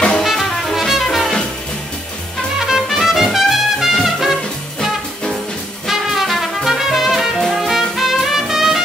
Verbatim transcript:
(no speech)